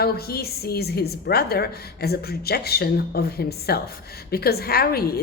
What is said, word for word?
how he sees his brother as a projection of himself, because Harry